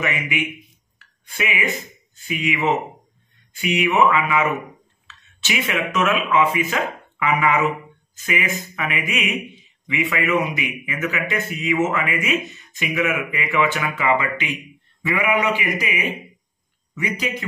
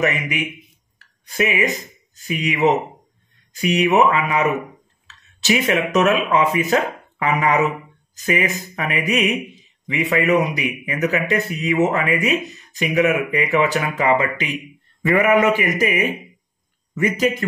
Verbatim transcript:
అయింది. Says CEO, CEO అన్నారు. Chief electoral officer అన్నారు. సేస్ అనేది వి ఫైవ్ లో ఉంది, ఎందుకంటే సిఇఓ అనేది సింగులర్ ఏకవచనం కాబట్టి. వివరాల్లోకి వెళ్తే విత్ ఏ